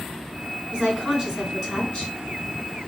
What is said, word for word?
Was I conscious of her touch?